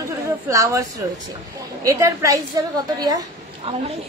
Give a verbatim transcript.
ছোট ছোট ফ্লাওয়ার্স রয়েছে। এটার প্রাইস যাবে কত রিয়া? আমাদের